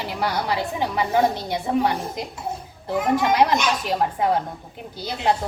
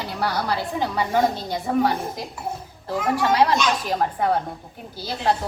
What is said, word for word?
અને માં અમારે છે ને મારા નણંદની અહીંયા જમવાનું છે તો ઘનશ્યામ આવ્યા ને પછી અમારે જવાનું હતું કેમ કે એકલા તો